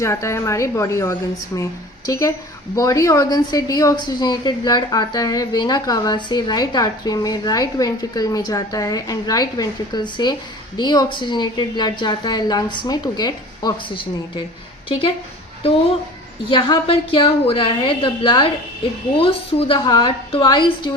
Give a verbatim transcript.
जाता है हमारे बॉडी ऑर्गन्स में, ठीक है। बॉडी ऑर्गन से डीऑक्सीजनेटेड ब्लड आता है वेना कावा से राइट आर्टरी में, राइट वेंट्रिकल में जाता है, एंड राइट वेंट्रिकल से डीऑक्सीजनेटेड ब्लड जाता है लंग्स में टू गेट ऑक्सीजनेटेड, ठीक है। तो यहाँ पर क्या हो रहा है, the blood it goes through the heart twice